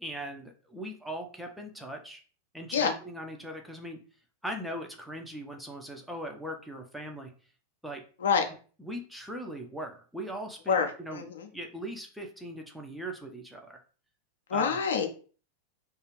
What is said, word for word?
and we've all kept in touch and Yeah. checking on each other 'cause, I mean, I know it's cringy when someone says, "Oh, at work, you're a family." Like, Right. we truly were. We all spent, Were. you know, Mhm. at least fifteen to twenty years with each other. Um Right.